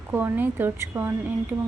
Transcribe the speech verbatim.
కొని తుడుచుకొని ఇంటి